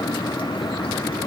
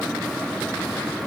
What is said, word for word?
(no speech)